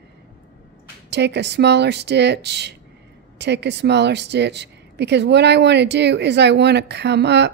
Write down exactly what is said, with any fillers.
take a smaller stitch, take a smaller stitch, because what I want to do is I want to come up